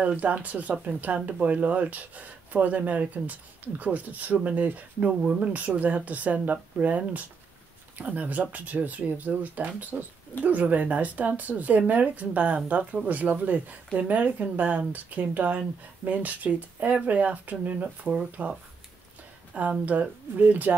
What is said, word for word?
dancers up in Clandeboye Lodge for the Americans. And of course, there's so many, no women, so they had to send up wrens. And I was up to two or three of those dances. Those were very nice dances. The American band, that's what was lovely. The American band came down Main Street every afternoon at four o'clock. And uh, real jazz.